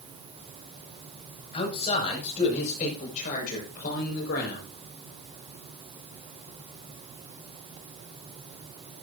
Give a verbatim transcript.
Outside stood his faithful charger, pawing the ground.